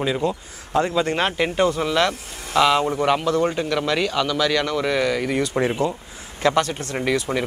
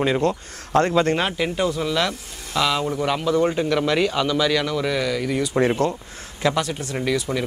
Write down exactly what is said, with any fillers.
பண்ணியிருக்கோம். அதுக்கு பார்த்தீங்கன்னா டென் தௌசண்டில் உங்களுக்கு ஒரு ஐம்பது வோல்ட்டுங்கிற மாதிரி அந்த மாதிரியான ஒரு இது யூஸ் பண்ணியிருக்கோம். கெப்பாசிட்டர்ஸ் ரெண்டு யூஸ் பண்ணியிருக்கோம்.